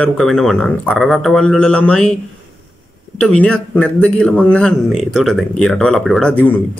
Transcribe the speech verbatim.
කරුක වෙනවා නම් අර රටවල් වල ළමයිට විනයක් නැද්ද කියලා මං අහන්නේ. ඒතකොට දැන් ඒ රටවල් අපිට වඩා දියුණුයි.